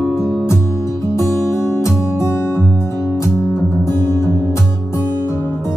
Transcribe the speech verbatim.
(no speech)